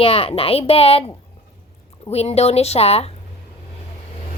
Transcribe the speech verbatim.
Nga, naay bed, window ni siya.